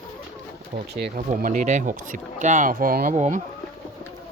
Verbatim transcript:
โอเคครับผมวันนี้ได้หกสิบเก้าฟองครับผม